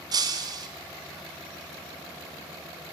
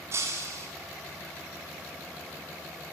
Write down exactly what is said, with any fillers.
(no speech)